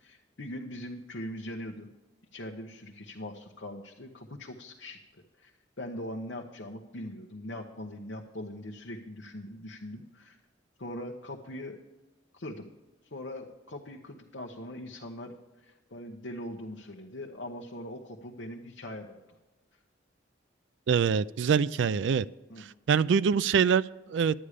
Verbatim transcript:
Bir gün bizim köyümüz yanıyordu. İçeride bir sürü keçi mahsur kalmıştı. Kapı çok sıkışıktı. Ben de o an ne yapacağımı bilmiyordum. Ne yapmalıyım, ne yapmalıyım diye sürekli düşündüm, düşündüm. Sonra kapıyı kırdım. Sonra kapıyı kırdıktan sonra insanlar ben deli olduğumu söyledi. Ama sonra o kapı benim hikayem oldu. Evet, güzel hikaye. Evet. Hı. Yani duyduğumuz şeyler, evet,